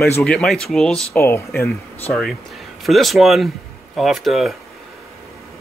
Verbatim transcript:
Might as well get my tools. Oh, and sorry. For this one, I'll have to